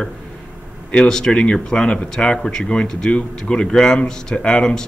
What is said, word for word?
illustrating your plan of attack, what you're going to do, to go to grams, to atoms,